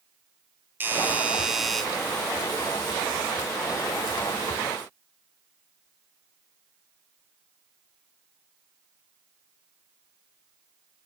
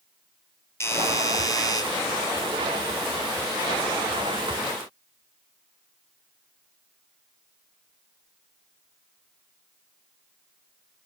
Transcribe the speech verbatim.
(no speech)